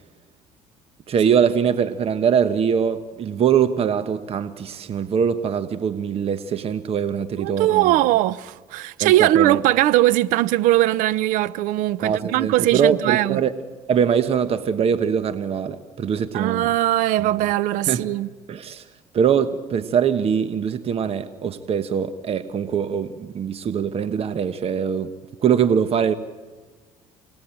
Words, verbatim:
Cioè io alla fine per, per andare a Rio il volo l'ho pagato tantissimo, il volo l'ho pagato tipo milleseicento euro andata e ritorno, No! Cioè io senza non l'ho prenotare. pagato così tanto il volo per andare a New York comunque, No, senza manco niente, però seicento per euro. stare... Vabbè, ma io sono andato a febbraio periodo carnevale, per due settimane. Ah, e vabbè, allora sì. Però per stare lì in due settimane ho speso e comunque ho vissuto praticamente da re, cioè quello che volevo fare